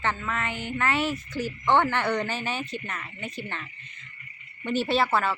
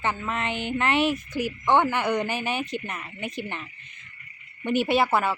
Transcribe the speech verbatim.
กันใหม่ในคลิปโอ้นะเออในในคลิปหน้าในคลิปหน้ามื้อนี้พยากรณ์อ